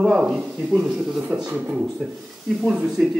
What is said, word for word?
И понял, что это достаточно просто. И пользуюсь этим.